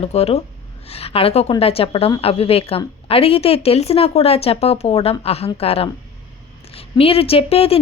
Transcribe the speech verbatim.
అనుకోరు? అడగకుండా చెప్పడం అవివేకం, అడిగితే తెలిసినా కూడా చెప్పకపోవడం అహంకారం. మీరు చెప్పేది